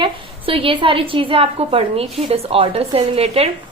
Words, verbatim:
सो so, ये सारी चीजें आपको पढ़नी थी डिसऑर्डर से रिलेटेड।